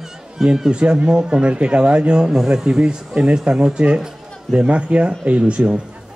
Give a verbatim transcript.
y entusiasmo con el que cada año nos recibís en esta noche de magia e ilusión.